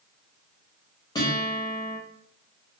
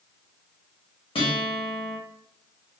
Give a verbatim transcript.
(no speech)